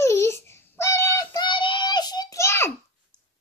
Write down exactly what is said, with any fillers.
Please, but I got it as you can.